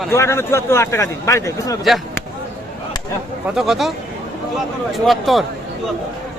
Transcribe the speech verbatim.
জোড়াটা আমি চুয়াত্তর হাজার টাকা দিই বাড়িতে। কত কত? চুয়াত্তর।